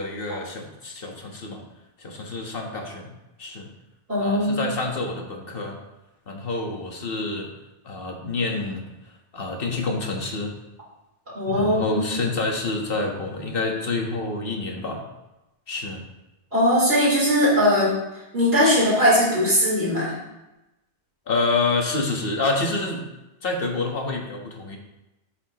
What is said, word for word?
一个小小城市嘛，小城市上大学是，呃、哦、是在上着我的本科，然后我是呃念呃电气工程师，哦、然后现在是在我应该最后一年吧，是。哦，所以就是呃，你大学的话也是读四年嘛？呃，是是是啊，其实，在德国的话会比较不同一点。